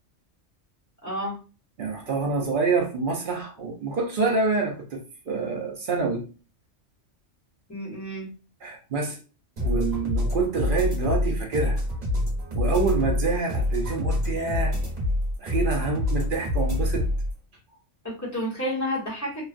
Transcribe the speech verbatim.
اه. يعني رحتها وانا صغير في المسرح، وما كنت صغير قوي، انا كنت في آه، ثانوي م-م. بس. وكنت لغايه دلوقتي فاكرها، واول ما اتذاعت على التلفزيون قلت ياه، اخيرا هموت من الضحك وانبسط. طب كنت متخيل انها هتضحكك؟